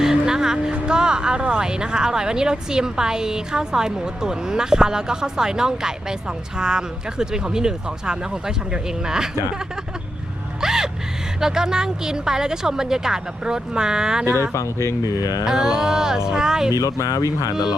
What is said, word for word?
นะคะก็อร่อยนะคะอร่อยวันนี้เราชิมไปข้าวซอยหมูตุ๋นนะคะแล้วก็ข้าวซอยน่องไก่ไปสองชามก็คือจะเป็นของพี่หนึ่งสองชามนะคงต้องชามเดียวเองนะแล้วก็นั่งกินไปแล้วก็ชมบรรยากาศแบบรถม้านะจะได้ฟังเพลงเหนือตลอดใช่มีรถม้าวิ่งผ่านตลอด